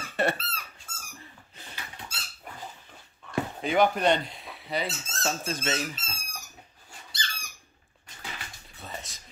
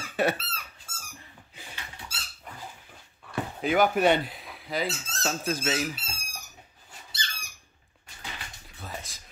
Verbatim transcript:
Are you happy then? Hey, Santa's been. Bless.